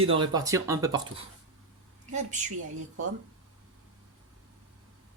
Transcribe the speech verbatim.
d'en répartir un peu partout. Là, je suis allée comme